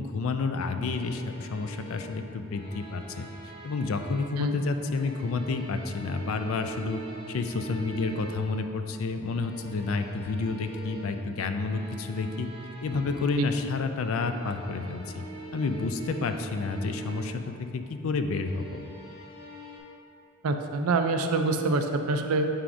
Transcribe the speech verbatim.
ঘুমানোর আগেই এই স সমস্যাটা আসলে একটু বৃদ্ধি পাচ্ছে। এবং যখনই ঘুমাতে আচ্ছা। যাচ্ছি আমি ঘুমাতেই পারছি না। বারবার শুধু সেই সোশ্যাল মিডিয়ার কথা মনে পড়ছে। মনে হচ্ছে যে না একটু ভিডিও দেখি বা একটু জ্ঞানমূলক কিছু দেখি। এভাবে করেই জি। না সারাটা রাত পার করে ফেলছি। আমি বুঝতে পারছি না যে সমস্যাটা থেকে কি করে বের হব? আচ্ছা। না আমি আসলে বুঝতে পারছি। আপনি আসলে